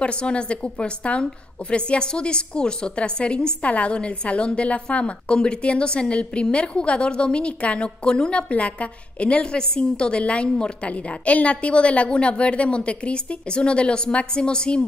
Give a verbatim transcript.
personas de Cooperstown, ofrecía su discurso tras ser instalado en el Salón de la Fama, convirtiéndose en el primer jugador dominicano con una placa en el recinto de la inmortalidad. El nativo de Laguna Verde, Montecristi, es uno de los máximos símbolos